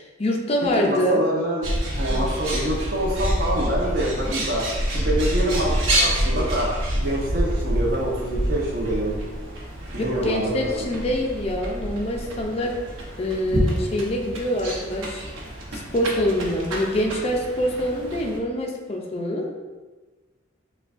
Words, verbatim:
Yurtta vardı. Masaların, yani masa, yurtta olsam tamam ben de yaparım da şu belediyenin mantıklı aslında da gençler için diyor, ben otuz iki yaşındayım. Yok gençler için değil ya, normal standart e, şeyde gidiyor arkadaş, spor salonuna. Yani gençler spor salonu değil, normal spor salonu.